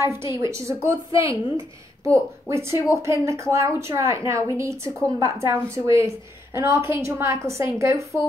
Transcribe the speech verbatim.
five D, which is a good thing, but we're too up in the clouds right now. We need to come back down to earth. And Archangel Michael saying, go forward.